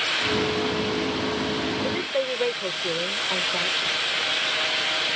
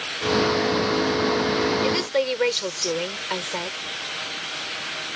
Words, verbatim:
What is Lady Rachel's doing? I said.